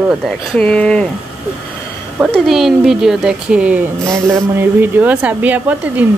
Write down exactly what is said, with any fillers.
দেখে প্রতিদিন ভিডিও দেখে নাইলা মনির ভিডিও সাবিয়া প্রতিদিন